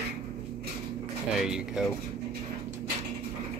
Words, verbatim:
There you go.